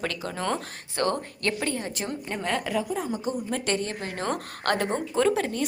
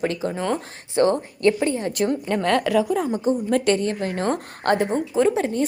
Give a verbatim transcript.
பிடிக்கணும். ஸோ எப்படியாச்சும் நம்ம ரகுராமுக்கு உண்மை தெரிய வேணும். அதுவும் குருபரணி